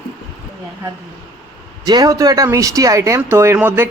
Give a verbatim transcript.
যেহেতু এটা মিষ্টি আইটেম তো এর মধ্যে